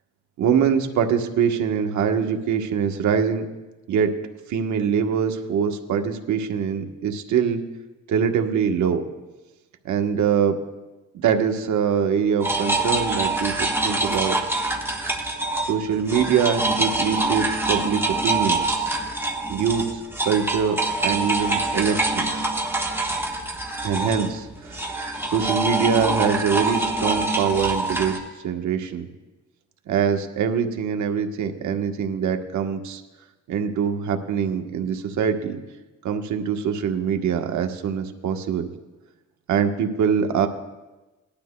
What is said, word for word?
Women's participation in higher education is rising, yet female labor's force participation in, is still relatively low. And uh, that is uh, area of concern that we should think about. Social media has deeply shaped public opinion, youth, culture, and even elections. And hence, social media has a very strong power in today's generation, as everything and everything anything that comes into happening in the society comes into social media as soon as possible, and people are